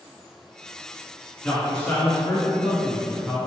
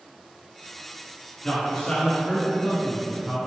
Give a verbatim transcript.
Doctor Simon Curtis Duncan from Top